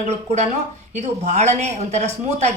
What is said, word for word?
ಕೂಡ ಇದು ಬಹಳನೇ ಒಂಥರ ಸ್ಮೂತ್ ಆಗಿ